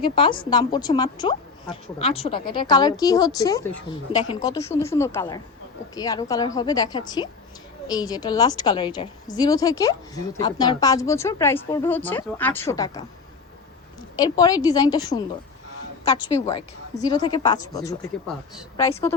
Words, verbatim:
পাঁচ, দাম পড়ছে মাত্র আটশো টাকা। এটার কালার কি হচ্ছে দেখেন, কত সুন্দর সুন্দর কালার। ওকে, আরো কালার হবে দেখাচ্ছি। এই যে এটা লাস্ট কালার, এটার জিরো থেকে আপনার পাঁচ বছর, প্রাইস পড়বে হচ্ছে আটশো টাকা। এরপরে ডিজাইনটা সুন্দর, কাটছবি ওয়ার্ক, জিরো থেকে পাঁচ বছর, প্রাইস কত?